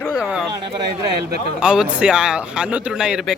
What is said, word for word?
ಅವತ್ತು ಅನ್ನೋ ತೃಣ ಇರ್ಬೇಕು.